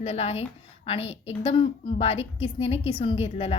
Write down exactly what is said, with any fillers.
घेतलेला आहे आणि एकदम बारीक किसणीने किसून घेतलेला